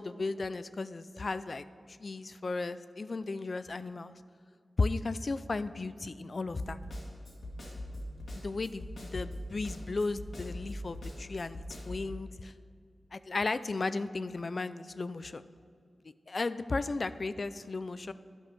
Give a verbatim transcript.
the wilderness because it has like trees, forests, even dangerous animals. But you can still find beauty in all of that. The way the, the breeze blows the leaf of the tree and its wings. I, I like to imagine things in my mind in slow motion. The, uh, the person that created slow motion